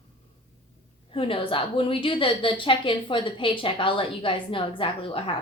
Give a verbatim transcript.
who knows? When we do the, the check-in for the paycheck, I'll let you guys know exactly what happened.